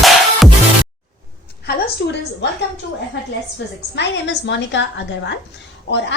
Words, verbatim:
Hello students, welcome to Effortless Physics. My name is Monica Agarwal और